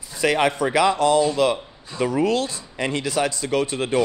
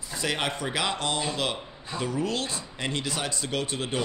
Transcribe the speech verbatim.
say, I forgot all the, the rules, and he decides to go to the door.